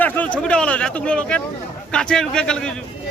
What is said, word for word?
ছবিটা ভালো, এতগুলো লোকের কাছে ঢুকে গেল কিছু